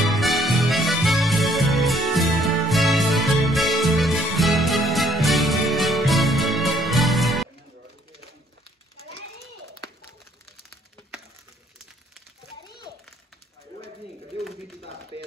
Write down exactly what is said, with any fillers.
Cadê o vídeo da pedra?